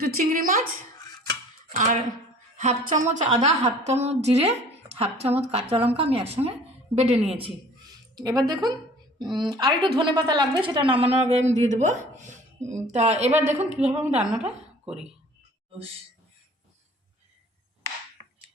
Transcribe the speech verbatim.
একটু চিংড়ি মাছ আর হাফ চামচ আদা, হাফ চামচ জিরে, হাফ চামচ কাঁচা লঙ্কা আমি একসঙ্গে বেটে নিয়েছি। এবার দেখুন আর একটু ধনে পাতা লাগবে, সেটা নামানোর আগে আমি দিয়ে দেবো। তা এবার দেখুন কীভাবে আমি রান্নাটা করি।